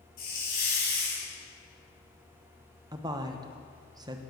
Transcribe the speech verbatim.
Abide, said